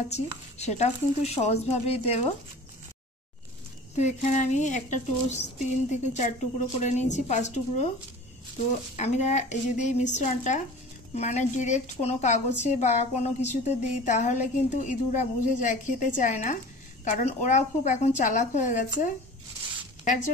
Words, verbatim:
আছে সেটাও কিন্তু সহজভাবেই দেব। তো এখানে আমি একটা টোস্ট তিন থেকে চার টুকরো করে নিয়েছি, পাঁচ টুকরো। তো আমরা এই যদি এই মিশ্রণটা মানে ডিরেক্ট কোনো কাগজে বা কোনো কিছুতে দিই তাহলে কিন্তু ইঁদুররা বুঝে যায়, খেতে চায় না, কারণ ওরাও খুব এখন চালাক হয়ে গেছে। এর